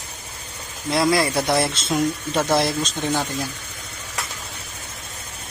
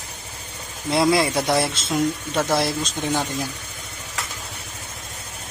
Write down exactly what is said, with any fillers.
Maya maya idadiagnose, idadiagnose na rin natin yan.